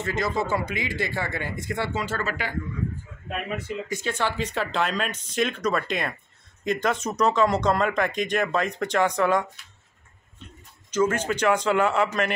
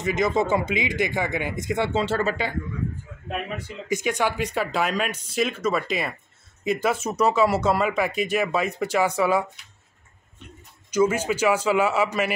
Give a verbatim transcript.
Video को complete देखा करें। इसके साथ कौन सा दुपट्टा है? Diamond silk. इसके साथ भी इसका डायमंड सिल्क दुपट्टे हैं। ये दस सूटों का मुकम्मल पैकेज है, बाईस पचास वाला, चौबीस पचास वाला। अब मैंने